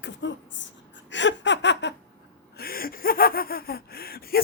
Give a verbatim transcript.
close.